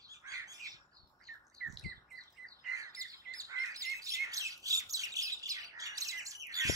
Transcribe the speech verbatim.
(no speech)